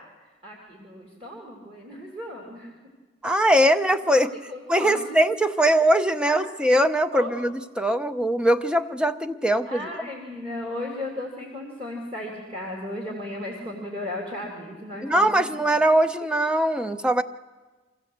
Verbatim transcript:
Aqui no estômago e nas zonas. Ah, é, né? Foi, foi recente, foi hoje, né? O seu, né? O problema do estômago. O meu que já, já tem tempo. Ai, menina, hoje eu tô sem condições de sair de casa. Hoje, amanhã, mas quando melhorar, eu te aviso. Nós Não, vamos. mas não era hoje, não. Só vai